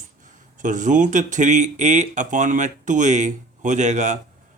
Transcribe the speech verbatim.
so root three ए upon में to ए हो जाएगा